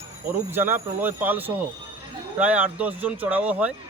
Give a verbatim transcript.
অরূপ জানা, প্রলয় পাল সহ প্রায় আট দশ জন চড়াও হয়।